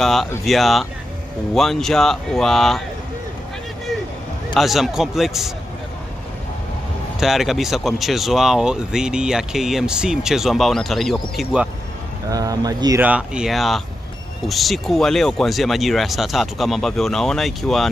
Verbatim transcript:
vya uwanja wa Azam Complex tayari kabisa kwa mchezo wao dhidi ya K M C, mchezo ambao unatarajiwa kupigwa uh, majira ya usiku wa leo kuanzia majira ya saa tatu kama ambavyo unaona, ikiwa